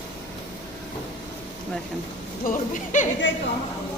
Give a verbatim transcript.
দেখেন ধরবে, এটাই তো